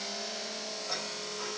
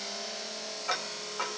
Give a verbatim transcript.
(no speech)